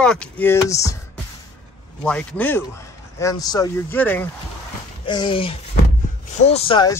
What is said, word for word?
truck is like new. And so you're getting a full-size